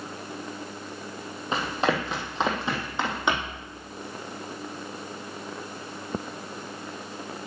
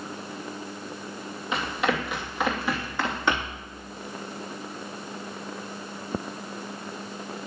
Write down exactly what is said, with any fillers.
(no speech)